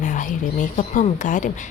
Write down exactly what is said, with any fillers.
ബിസ്മില്ലാഹിർ റഹ്മാനിർ റഹീം മേക്കപ്പും കാര്യം